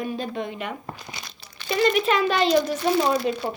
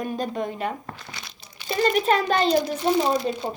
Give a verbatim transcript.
Önde böyle. Şimdi bir tane daha yıldızlı mor bir pop